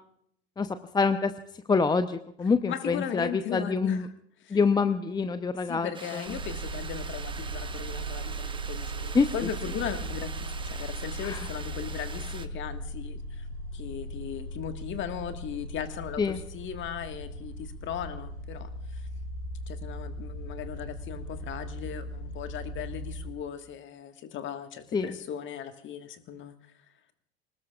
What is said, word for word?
non so, passare un test psicologico, comunque Ma influenzi la sicuramente, vita di guarda. un di un bambino, di un Sì, perché ragazzo. io penso che abbiano traumatizzato rovinato la vita a un sacco di Sì, poi sì, per sì. fortuna erano bravissi cioè grazie al cielo ci sono anche quelli bravissimi che anzi ti ti ti motivano, ti ti alzano Sì. l'autostima e ti ti spronano, però cioè se no m magari un ragazzino un po' fragile, un po' già ribelle di suo, se se trova certe Sì. persone alla fine, secondo me